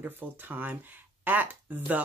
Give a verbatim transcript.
wonderful time at the